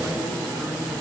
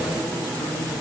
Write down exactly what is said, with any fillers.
(no speech)